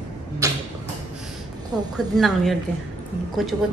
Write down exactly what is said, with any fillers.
코, 코 나오면 돼. 고추고